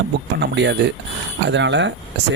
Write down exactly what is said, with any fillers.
Book பண்ண முடியாது. அதனால்